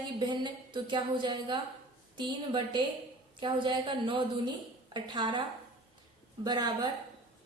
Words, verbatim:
भिन्न, तो क्या हो जाएगा तीन बटे क्या हो जाएगा नौ दूनी अठारह बराबर